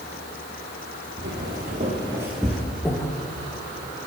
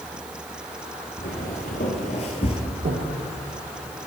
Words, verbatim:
(no speech)